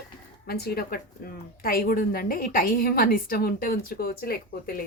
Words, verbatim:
మంచి ఇక్కడ ఒక టై కూడా ఉందండి. ఈ టై మన ఇష్టం ఉంటే ఉంచుకోవచ్చు, లేకపోతే లేదు.